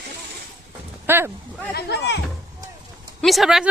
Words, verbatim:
হ্যাঁ, আমি সারপ্রাইজ